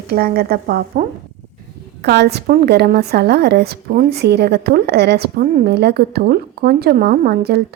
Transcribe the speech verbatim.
விக்கலாங்கிறத பார்ப்போம். கால் ஸ்பூன் கரம் மசாலா, அரை ஸ்பூன் சீரகத்தூள், அரை ஸ்பூன் மிளகுத்தூள், கொஞ்சமாக மஞ்சள்